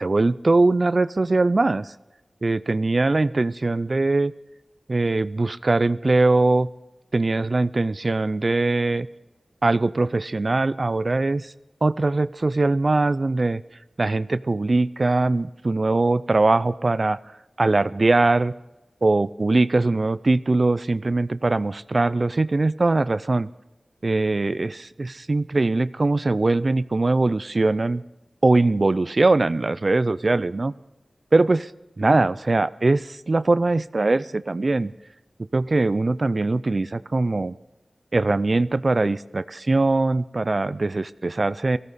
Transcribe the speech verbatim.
se ha vuelto una red social más. Eh, tenía la intención de eh, buscar empleo, tenías la intención de algo profesional, ahora es otra red social más donde la gente publica su nuevo trabajo para alardear o publica su nuevo título simplemente para mostrarlo. Sí, tienes toda la razón. Eh, es, es increíble cómo se vuelven y cómo evolucionan o involucionan las redes sociales, ¿no? Pero pues nada, o sea, es la forma de distraerse también. Yo creo que uno también lo utiliza como herramienta para distracción, para desestresarse